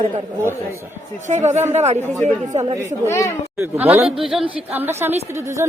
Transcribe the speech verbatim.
সেইভাবে আমরা বাড়ি থেকে কিছু আমরা কিছু বলি। আমাদের দুজন আমরা স্বামী স্ত্রী দুজন